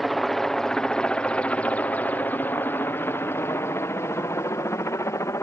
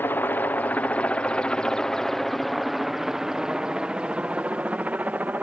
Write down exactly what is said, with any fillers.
(no speech)